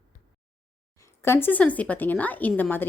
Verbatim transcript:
consistency பார்த்திங்கன்னா இந்த மாதிரி